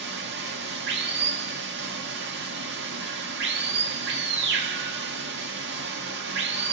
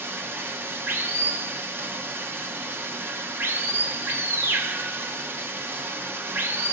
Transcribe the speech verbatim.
(no speech)